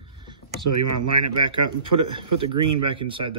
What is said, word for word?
So you want to line it back up and put it, put the green back inside that.